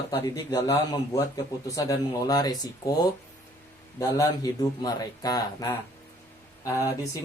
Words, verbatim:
peserta didik dalam membuat keputusan dan mengelola resiko dalam hidup mereka. Nah, uh, di sini